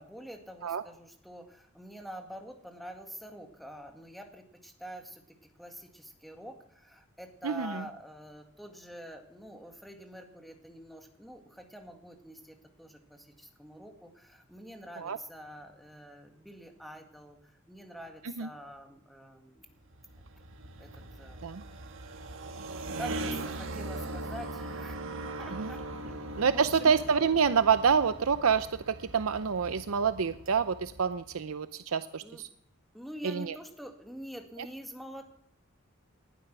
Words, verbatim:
Более того, Так. скажу, что мне, наоборот, понравился рок, а, но я предпочитаю всё-таки классический рок. Мгм. Это, э, тот же, ну, Фредди Меркьюри- это немножко, ну, хотя могу отнести это тоже к классическому року. Мне Так. нравится, э, Билли Айдол, мне Мгм. нравится, эм, этот, э Да. как же я хотела сказать. Мгм. Но В это что-то из общем современного, да, вот рока, что-то какие-то ма ну, из молодых, да, вот исполнителей вот сейчас то, что Н с ну, я или не нет? то что нет, Нет? не из молод